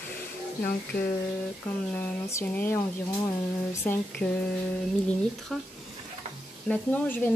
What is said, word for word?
Donc, euh, comme mentionné, environ euh, cinq millimètres. Maintenant, je vais